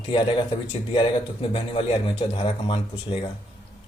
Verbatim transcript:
दिया रहेगा, तभी चिट दिया रहेगा तो तुम्हें बहने वाली आर्मेचर धारा का मान पूछ लेगा।